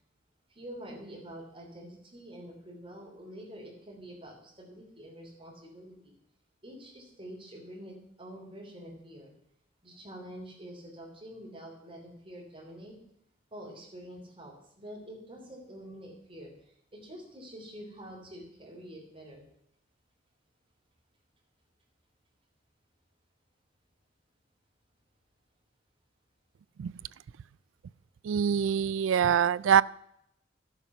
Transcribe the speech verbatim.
Fear might be about identity and approval, later it can be about stability and responsibility. Each stage brings its own version of fear. The challenge is adopting without letting fear dominate. Well, experience helps, but it doesn't eliminate fear. It just teaches you how to carry it better. Yeah, that